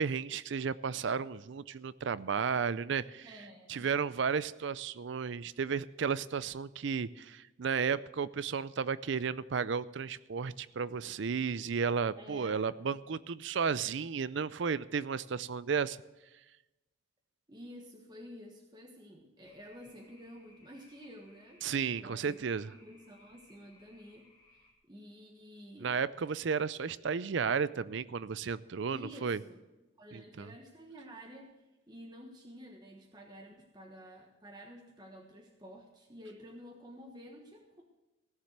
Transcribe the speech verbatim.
perrengues que vocês já passaram juntos no trabalho, né? Tiveram várias situações. Teve aquela situação que na época o pessoal não estava querendo pagar o transporte para vocês e ela, pô, ela É, bancou tudo sozinha, não foi? Não teve uma situação dessa? isso, foi isso. Foi assim, é- ela sempre ganhou muito mais que eu, né? Sim, com Ela sempre teve certeza. uma posição acima da minha. Na E época você era só estagiária também, quando você entrou, não foi? isso, quando eu entrei eu Então, era estagiária e não tinha, né? Eles pagaram de pagar, pararam de pagar o transporte. E aí, para eu me locomover, não tinha como.